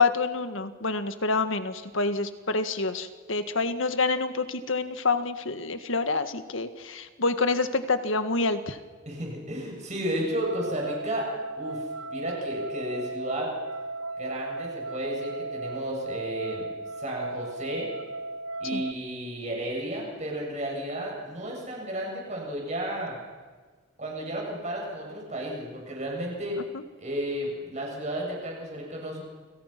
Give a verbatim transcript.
Cuatro en uno. Bueno, no esperaba menos. Tu país es precioso. De hecho, ahí nos ganan un poquito en fauna y fl- flora, así que voy con esa expectativa muy alta. Sí, de hecho, Costa Rica, uff, mira que, que de ciudad grande se puede decir que tenemos eh, San José Sí. y Heredia, pero en realidad no es tan grande cuando ya, cuando ya lo comparas con otros países, porque realmente Ajá. eh, las ciudades de acá en Costa Rica no son